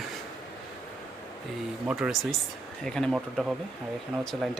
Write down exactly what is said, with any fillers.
এই মোটরের সুইচ, এখানে মোটরটা হবে আর এখানে হচ্ছে লাইনটা